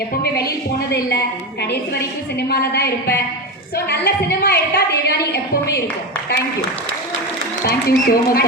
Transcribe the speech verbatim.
எப்பவுமே வெளியில் போனது இல்லை, கடைசி வரைக்கும் சினிமால தான் இருப்பேன். ஸோ நல்ல சினிமா எடுத்தா தேவயானி எப்பவுமே இருக்கும். Thank you thank you so much.